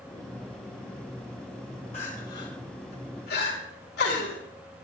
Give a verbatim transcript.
(no speech)